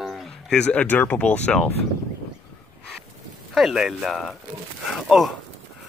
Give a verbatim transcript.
his adorable self. Hi, Layla. Oh,